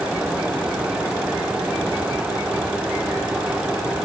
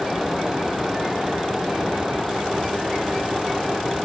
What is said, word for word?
(no speech)